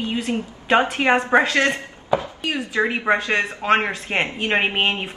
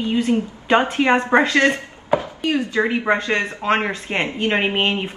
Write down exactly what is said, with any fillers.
using dirty ass brushes. Use dirty brushes on your skin, you know what I mean? You've